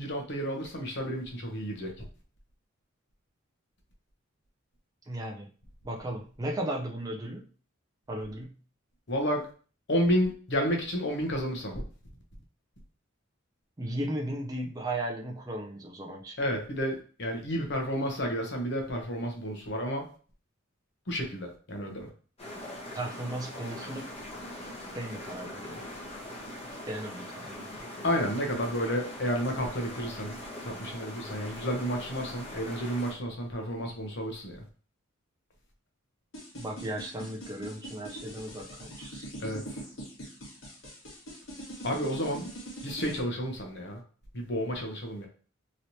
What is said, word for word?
roundda yer alırsam işler benim için çok iyi gidecek. Yani bakalım. Ne kadardı bunun ödülü? Para ödülü. Valla on bin gelmek için on bin kazanırsam. yirmi bin deyip hayalini kuralım o zaman. Işte. Evet, bir de yani iyi bir performans sergilersen bir de performans bonusu var ama bu şekilde yani ödeme. Performans bonusunu ben de karar veriyorum. Ben Aynen, ne kadar böyle eğer nakavta bitirirsen, satmışını edilirsen, yani güzel bir maç sunarsan, eğlenceli bir maç sunarsan performans bonusu alırsın ya. Bak yaşlandık, görüyor musun? Her şeyden uzak kalmışız. Evet. Abi o zaman biz şey çalışalım seninle ya. Bir boğma çalışalım ya.